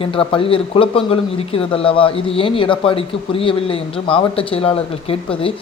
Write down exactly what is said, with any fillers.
என்ற பல்வேறு குழப்பங்களும் இருக்கிறதல்லவா? இது ஏன் எடப்பாடிக்கு புரியவில்லை என்று மாவட்ட செயலாளர்கள் கேட்பது